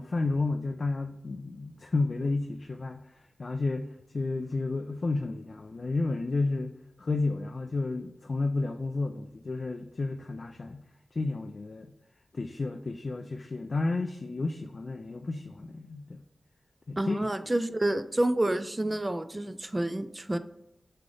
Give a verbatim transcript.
饭桌嘛，就是大家就围在一起吃饭，然后去去去奉承一下。那日本人就是喝酒，然后就是从来不聊工作的东西，就是就是侃大山。这一点我觉得得需要得需要去适应。当然喜有喜欢的人，也有不喜欢的人，对对。这啊，就是中国人是那种就是纯纯